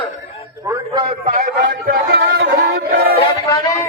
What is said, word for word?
साहेबांच्या